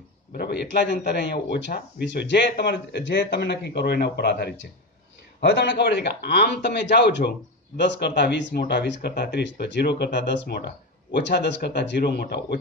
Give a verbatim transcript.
બરાબર, એટલા જ અંતરે અહીંયા ઓછા વીસ હોય, જે તમારે જે તમે નક્કી કરો એના ઉપર આધારિત છે. હવે તમને ખબર છે કે આમ તમે જાઓ છો દસ કરતા વીસ મોટા, વીસ કરતા ત્રીસ, તો ઝીરો કરતા દસ મોટા, ઓછા દસ કરતા ઝીરો મોટા,